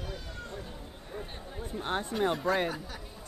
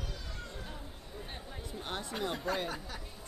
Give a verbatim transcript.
I smell bread.